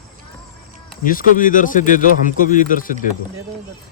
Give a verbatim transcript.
इसको भी इधर से दे दो, हमको भी इधर से दे दो। दे दो इधर।